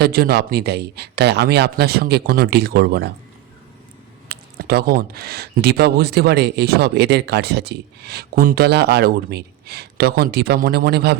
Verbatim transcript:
তার জন্য আপনি দায়ী, তাই আমি আপনার সঙ্গে কোনো ডিল করব না। তখন দীপা বুঝতে পারে এইসব এদের কারসাজি, কুন্তলা আর উর্মির। তখন দীপা মনে মনে ভাবে